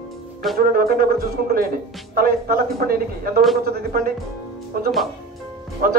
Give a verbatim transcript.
ఇక్కడ చూడండి, ఒకరిని ఒకరు చూసుకుంటూ లేండి. తల తల తిప్పండి, ఎనికి ఎంతవరకు వచ్చేది తిప్పండి కొంచెం.